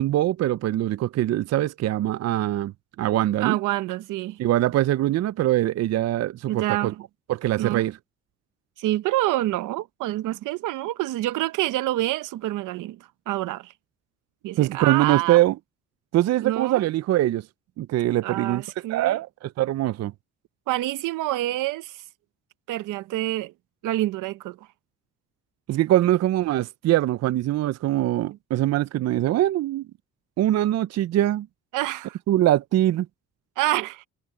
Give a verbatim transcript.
un bobo, pero pues lo único que él sabe es que ama a, a Wanda, A ¿no? Wanda, sí. Y Wanda puede ser gruñona, pero e- ella soporta a Ya, Cosmo porque la hace no. reír. Sí, pero no, pues más que eso, ¿no? Pues yo creo que ella lo ve súper mega lindo, adorable. Y dice, Pues que Cosmo no es ah, feo. Entonces, ¿viste cómo salió no, el hijo de ellos? Que le ah, digo, es que está, está hermoso. Juanísimo es perdió ante la lindura de Cosmo. Es que Cosmo es como más tierno, Juanísimo es como esos manes que uno dice, bueno, una noche y ya, Ah, en su latín. ah.